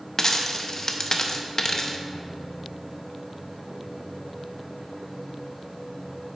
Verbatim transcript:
(no speech)